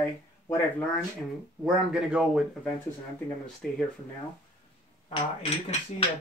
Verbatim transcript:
what I've learned and where I'm going to go with Aventus, and I think I'm going to stay here for now. Uh, and you can see that